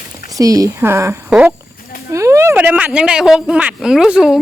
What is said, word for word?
สี่ห้าหกอืมบ่ได้หมัดยังได้หกหมัดมึงรู้สู